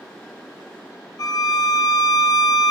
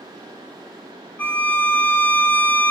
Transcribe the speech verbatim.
(no speech)